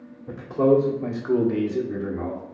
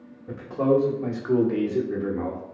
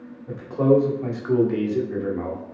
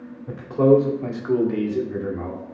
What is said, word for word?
With the close of my school days at Rivermouth,